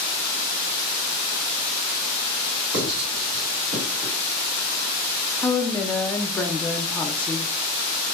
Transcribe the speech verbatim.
How are Minna and Brenda and Potsy?